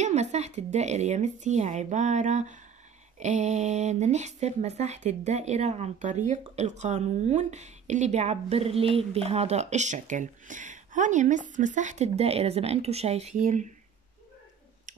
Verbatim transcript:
مساحة الدائرة يا مس هي عبارة بدنا نحسب مساحة الدائرة عن طريق القانون اللي بيعبر لي بهذا الشكل. هون يا مس مساحة الدائرة زي ما انتم شايفين